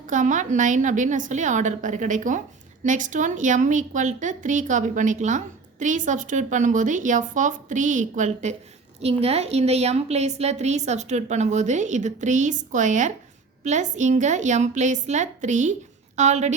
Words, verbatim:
Gamma nine அப்படின்னு சொல்லி order பேர் கிடைக்கும். Next one M equal to three copy பண்ணிக்கலாம். த்ரீ சப்ஸ்டியூட் பண்ணும்போது F of three equal to இங்கே இந்த எம் பிளேஸில் த்ரீ சப்ஸ்டியூட் பண்ணும்போது இது த்ரீ ஸ்கொயர் ப்ளஸ் இங்கே எம் பிளேஸில் த்ரீ ஆல்ரெடி